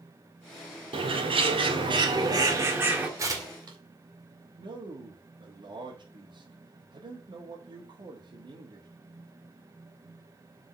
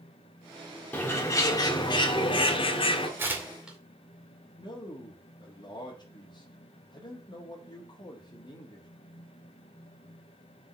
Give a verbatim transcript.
No, a large beast. I don't know what you call it in English.